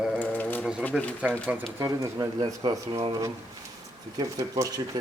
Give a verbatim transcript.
Розробити детальний план території на земельній ділянці кадастровим номером, таке в площі